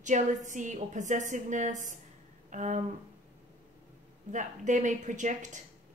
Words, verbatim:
jealousy or possessiveness um, that they may project